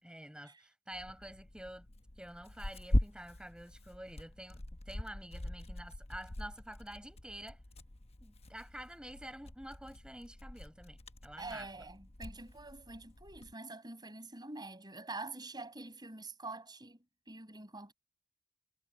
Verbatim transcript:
É, nossa, tá, é uma coisa que eu, que eu não faria, pintar meu cabelo de colorido. Eu tenho, tenho uma amiga também que na a nossa faculdade inteira, a cada mês era uma cor diferente de cabelo também. Ela amava. É, foi tipo, foi tipo isso, mas só que não foi no ensino médio. Eu tava assistindo aquele filme Scott Pilgrim contra